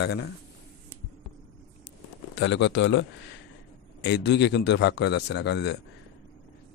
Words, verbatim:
থাকে না, তাহলে কত হলো, এই দুইকে কিন্তু ভাগ করা যাচ্ছে না, কারণ